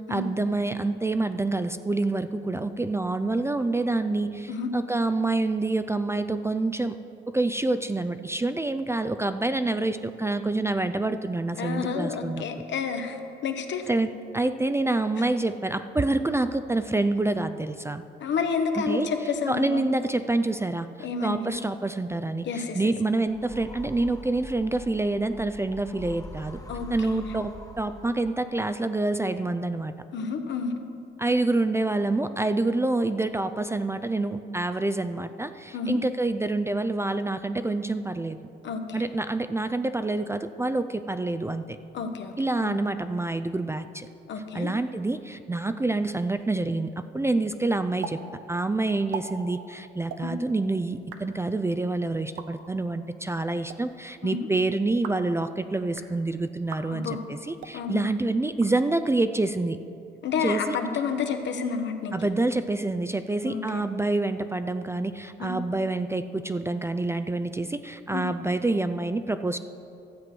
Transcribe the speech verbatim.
అర్థమై అంతేం అర్థం కాలేదు స్కూలింగ్ వరకు కూడా. ఓకే. నార్మల్‌గా ఉండేదాన్ని. ఆహా! ఒక అమ్మాయి ఉంది. ఒక అమ్మాయితో కొంచెం ఒక ఇష్యూ వచ్చిందనమాట. ఇష్యూ అంటే ఏం కాదు. ఒక అబ్బాయి నన్నెవరో ఇష్టం క కొంచెం నా వెంట పడుతున్నాడు నా సెవెంత్ ఆహా! క్లాస్‌లో ఓకే. ఉన్నప్పుడు. ఆ! నెక్స్ట్? సెవెంత్ అయితే నేను ఆ అమ్మాయికి చెప్పాను. అప్పటి వరకు నాకు తన ఫ్రెండ్ గూడా కాదు తెలుసా? మరి అంటే ఎందుకని ట చెప్పేసావు నేను నువ్వు? ఇందాక చెప్పాను చూసారా? ఏమని? టాపర్స్, టాపర్స్ ఉంటారని. యెస్. యెస్. నే యెస్. మనం ఎంత ఫ్రెండ్ అంటే నేను ఓకే. నేను ఫ్రెండ్‌గా ఫీల్ అయ్యేదాన్ని. తను ఫ్రెండ్‌గా ఫీల్ అయ్యేది కాదు. ఓకే. తను టాప్ టాప్ మాకెంత క్లాస్‌లో గర్ల్స్ ఐదు మందనమాట. హుహు. హ్మ్. ఐదుగురు ఉండేవాళ్ళము. ఐదుగురిలో ఇద్దరు టాపర్స్ అనమాట. నేను యావరేజ్ అనమాట. హుహు. ఇంకొక ఇద్దరు ఉండేవాళ్ళు. వాళ్ళు నాకంటే కొంచెం పర్లేదు. ఓకే. అంటే నా అంటే నాకంటే పర్లేదు కాదు. వాళ్ళు ఓకే. పర్లేదు అంతే. ఓకే. ఓకే. ఇలా అనమాట మా ఐదుగురు బ్యాచ్. ఓకే. అలాంటిది నాకు ఇలాంటి సంఘటన జరిగింది. అప్పుడు నేను తీసుకెళ్ళి ఆ అమ్మాయికి చెప్పా. ఆ అమ్మాయి ఏం చేసింది, "ఇలా కాదు నిన్ను ఈ ఇతను కాదు వేరే వాళ్ళెవరో ఇష్టపడుతున్నారు. నువ్వంటే చాలా ఇష్టం. నీ హుహు. పేరుని వాళ్ళు లాకెట్‌లో వేసుకొని తిరుగుతున్నారు" అని అబ్బో! చెప్పేసి ఓకే. ఇలాంటివన్నీ నిజంగా క్రియేట్ చేసింది. అంటే చేసి అబద్ధమంతా చెప్పేసిందనమాట నీకి. అబద్ధాలు చెప్పేసింది. చెప్పేసి ఆ ఓకే. అబ్బాయి వెంట పడడం కానీ, ఆ హుహు. అబ్బాయి వెనక ఎక్కువ చూడడం కానీ ఇలాంటివన్నీ చేసి ఆ అబ్బాయితో ఈ అమ్మాయిని ప్రపోజ్